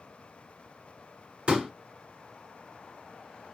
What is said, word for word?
(no speech)